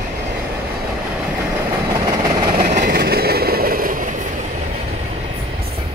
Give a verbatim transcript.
(no speech)